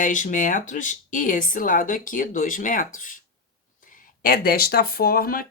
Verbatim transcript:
dez metros e esse lado aqui, dois metros. É desta forma